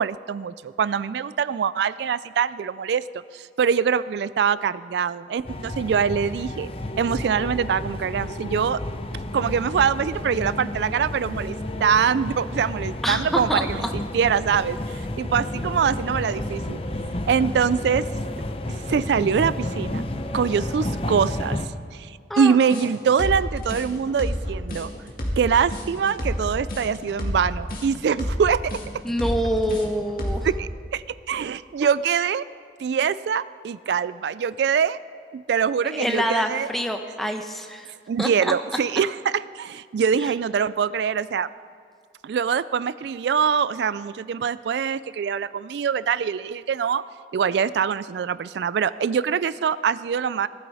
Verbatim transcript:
molesto mucho. Cuando a mí me gusta como alguien así tal, yo lo molesto, pero yo creo que él estaba cargado. Entonces yo a él le dije, emocionalmente estaba como cargado. Entonces yo como que me fue a dar un besito, pero yo le aparté la cara, pero molestando, o sea, molestando como para que me sintiera, ¿sabes? Tipo así como haciéndome la difícil. Entonces se salió de la piscina, cogió sus cosas y me gritó delante de todo el mundo diciendo, qué lástima que todo esto haya sido en vano. Y se fue. No. Sí. Yo quedé tiesa y calma. Yo quedé, te lo juro que helada, yo quedé... frío, ice. Hielo, sí. Yo dije, ay, no te lo puedo creer, o sea... Luego después me escribió, o sea, mucho tiempo después, que quería hablar conmigo, qué tal, y yo le dije que no. Igual ya estaba conociendo a otra persona, pero yo creo que eso ha sido lo más